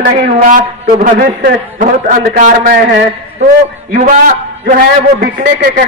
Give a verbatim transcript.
नहीं हुआ तो भविष्य बहुत अंधकारमय है। तो युवा जो है वो बिकने के